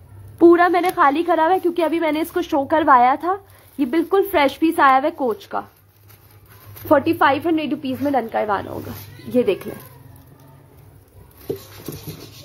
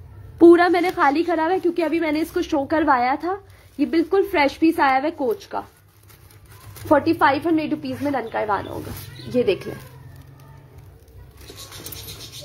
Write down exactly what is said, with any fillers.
पूरा मैंने खाली करा है क्योंकि अभी मैंने इसको शो करवाया था। ये बिल्कुल फ्रेश पीस आया हुआ है कोच का, फोर्टी फाइव हंड्रेड रुपीज में डन करवाना होगा। ये देख लें।